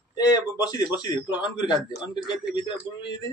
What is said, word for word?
ए बसिदे बसिदे पूरा अन कर गाद दे अन कर गाद दे भीतर बुलनी दे